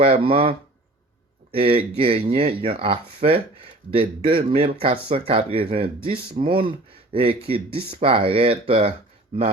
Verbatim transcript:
vraiment et gagné une affaire de deux mille quatre cent quatre-vingt-dix personnes et qui disparaissent dans